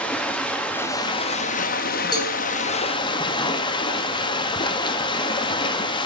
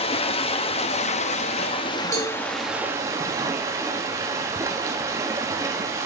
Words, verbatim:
(no speech)